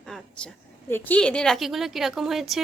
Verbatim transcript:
আচ্ছা, দেখি এদের রাখিগুলো কীরকম হয়েছে।